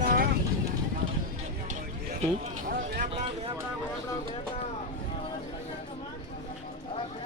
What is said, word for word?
Hmm?